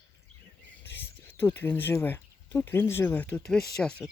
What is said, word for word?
Тут він живе. Тут він живе, тут весь час.